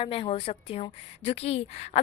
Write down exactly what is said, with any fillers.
मैं हो सकती हूँ, जो कि अब